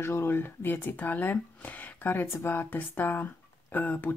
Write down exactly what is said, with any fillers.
jurul vieții tale, care îți va testa uh, puterea.